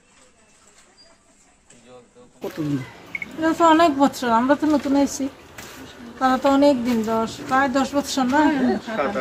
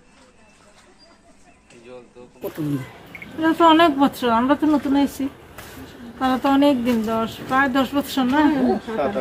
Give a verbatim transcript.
এটা তো অনেক বছর, আমরা তো নতুন এসেছি, তারা তো অনেক দিন, দশ প্রায় দশ বছর না।